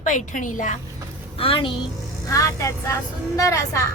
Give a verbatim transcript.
पैठणीला आणि हा त्याचा सुंदर असा